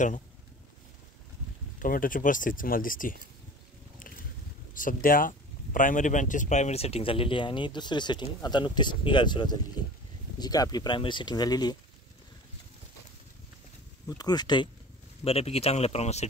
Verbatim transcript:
टोमॅटोची परिस्थिती तुम्हाला दिसते. सध्या प्रायमरी ब्रँचेस प्रायमरी सेटिंग झालेली आहे आणि दुसरी सेटिंग आता नुकतीच निघायला सुरुवात झालेली आहे. जी काय आपली प्रायमरी सेटिंग झालेली आहे उत्कृष्ट आहे, बऱ्यापैकी चांगल्या प्रमाणात सेटिंग